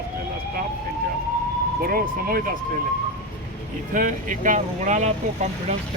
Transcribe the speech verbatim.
असलेला स्टाफ त्यांच्या बरोबर समवेत असलेले इथं एका रुग्णाला तो कॉन्फिडन्स